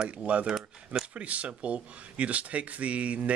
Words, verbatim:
light leather, and it's pretty simple. You just take the